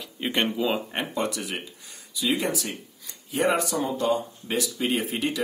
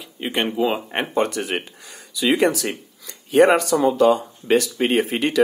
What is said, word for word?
you can go and purchase it. So you can see here are some of the best P D F editors